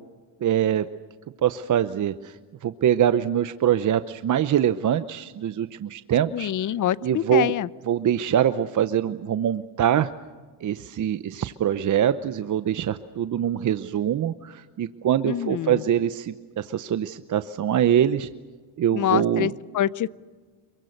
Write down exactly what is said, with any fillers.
Eh, o que que eu posso fazer? Eu vou pegar os meus projetos mais relevantes dos últimos tempos Sim, e ótima vou ideia. vou deixar eu vou fazer um vou montar esse esses projetos e vou deixar tudo num resumo, e quando eu for Uhum. fazer esse essa solicitação a eles, eu Mostra esse vou portfólio